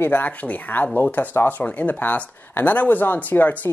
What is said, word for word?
that actually had low testosterone in the past, and then I was on T R T